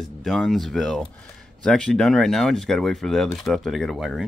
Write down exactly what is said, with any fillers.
Dunsville. It's actually done right now. I just got to wait for the other stuff that I got to wire in.